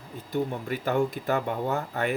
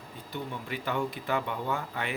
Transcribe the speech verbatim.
itu memberitahu kita bahwa air